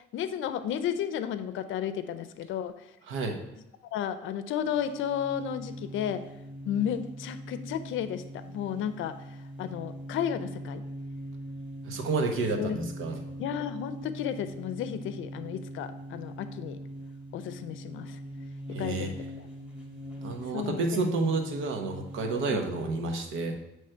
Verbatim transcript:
根津の方根津神社の方に向かって歩いていったんですけど、はい。そしたら、あの、ちょうどイチョウの時期で、めちゃくちゃ綺麗でした。もうなんか、あの、絵画の世界。そこまで綺麗だったんですか？いやー、ほんと綺麗です。もうぜひぜひ、あの、いつか、あの、秋におすすめします。行かれてみてください。あの、またそう、別ので、友達が、あの、北海道大学の方にいまして、